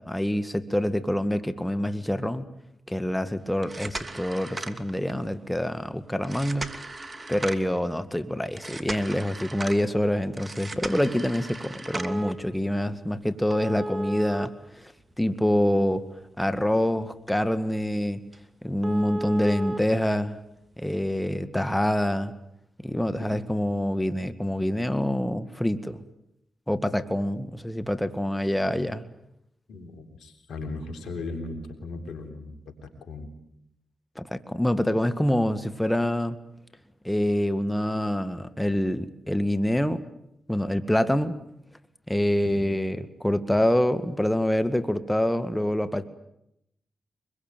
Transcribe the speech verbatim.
Hay sectores de Colombia que comen más chicharrón, que es la sector, el sector santandereano donde queda Bucaramanga. Pero yo no estoy por ahí, estoy bien lejos, estoy como a diez horas, entonces, pero por aquí también se come, pero no mucho. Aquí más, más que todo es la comida tipo arroz, carne, un montón de lentejas, eh, tajada. Y bueno, tajada es como guineo, como guineo frito. O patacón, no sé si patacón allá, allá. No, pues, a lo mejor se ve de otra forma, pero no, patacón. Patacón. Bueno, patacón es como si fuera eh, una, el, el guineo, bueno, el plátano eh, cortado, un plátano verde cortado, luego lo apa-